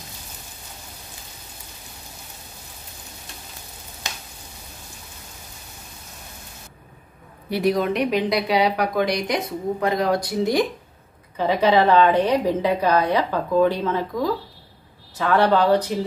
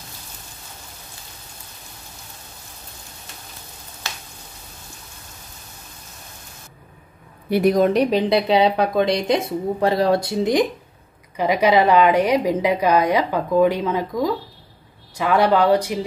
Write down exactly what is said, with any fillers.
ఇదిగోండి బెండకాయ పకోడీ అయితే సూపర్గా వచ్చింది. కరకరలాడే బెండకాయ పకోడీ మనకు చాలా బాగా వచ్చింది.